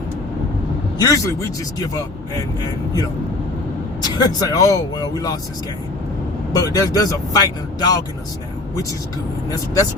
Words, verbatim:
Usually we just give up and, and you know, say, oh, well, we lost this game. But there's, there's a fight and a dog in us now, which is good. And that's, that's